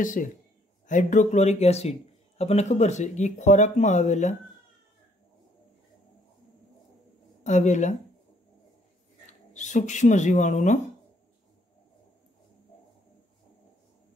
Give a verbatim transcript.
છે hydrochloric acid આપણને ખબર છે કે ખોરાકમાં આવેલા આવેલા सूक्ष्म जीवाणुનો